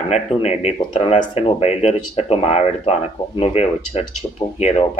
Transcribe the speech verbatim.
అన్నట్టు నేను నీకు ఉత్తరం రాస్తే నువ్వు బయలుదేరి వచ్చినట్టు మా ఆవిడతో అనకు, నువ్వే వచ్చినట్టు చెప్పు, ఏదో